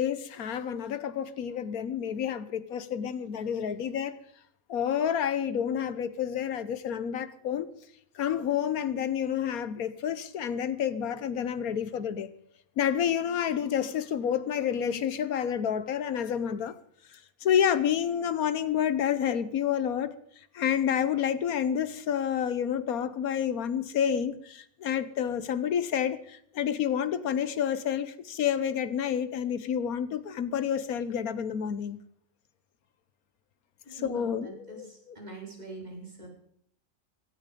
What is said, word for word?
Is have another cup of tea with them, maybe have breakfast with them if that is ready there, or I don't have breakfast there. I just run back home, come home, and then you know have breakfast and then take bath, and then I'm ready for the day. That way, you know, I do justice to both my relationship as a daughter and as a mother. So yeah, being a morning bird does help you a lot, and I would like to end this, uh, you know, talk by one saying that uh, somebody said that if you want to punish yourself, stay awake at night, and if you want to pamper yourself, get up in the morning. Wow, So that is a nice, very nice uh,